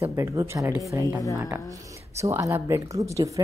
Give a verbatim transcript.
Blood group చాలా different అన్నమాట. So అలా బ్లడ్ గ్రూప్స్ డిఫరెంట్